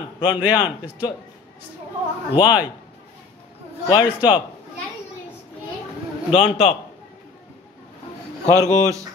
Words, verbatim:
Ron Rehan, stop. Why? Why stop? Don't talk. Khargosh.